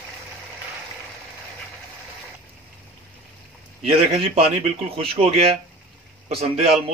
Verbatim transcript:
ये देखें जी, पानी बिल्कुल खुश्क हो गया है। पसंदे ऑलमोस्ट